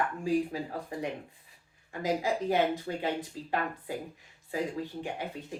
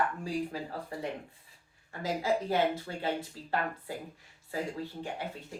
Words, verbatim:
that movement of the lymph. And then at the end, we're going to be bouncing so that we can get everything